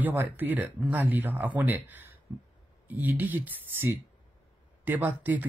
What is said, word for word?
yaba te ngali la akone yidi si teba te